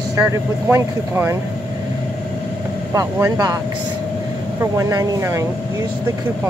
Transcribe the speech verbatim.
Started with one coupon, bought one box for one ninety-nine. Used the coupon.